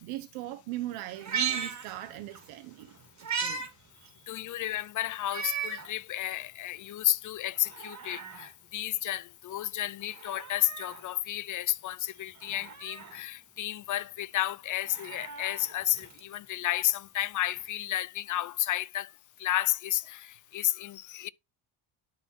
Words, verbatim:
They stop memorizing and start understanding. Okay. Do you remember how school trip uh, uh, used to execute it? These jour- those journey taught us geography, responsibility, and team teamwork without as as us even realize. Sometimes I feel learning outside the class is is in